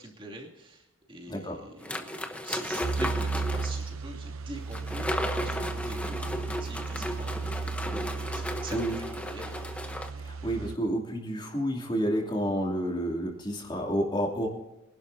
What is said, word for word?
qu'il plairait. Et D'accord. si tu peux, si tu peux, c'est dès qu'on peut, c'est Oui, parce qu'au au Puy du Fou, il faut y aller quand le, le, le petit sera au, au, au,